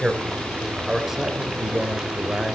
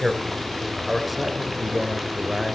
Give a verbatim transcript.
Here, our excitement can go into the lag